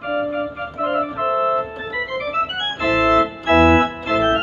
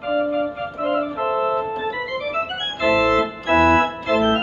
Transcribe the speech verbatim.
(no speech)